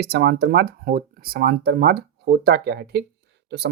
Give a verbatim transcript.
समांतर मार्ग हो समांतर मार्ग होता क्या है। ठीक, तो